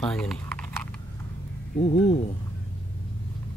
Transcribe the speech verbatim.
aja nih. Uhu.